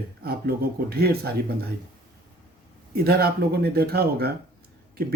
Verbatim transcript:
आप लोगों को ढेर सारी बधाई। इधर आप लोगों ने देखा होगा कि